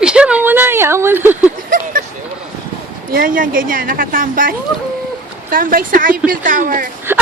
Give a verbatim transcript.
Hayaan mo na, hayaan mo na. Yan, yan, ganyan. Nakatambay. Tambay sa Eiffel Tower.